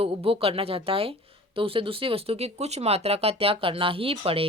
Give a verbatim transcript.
उपभोग करना चाहता है तो उसे दूसरी वस्तु की कुछ मात्रा का त्याग करना ही पड़ेगा।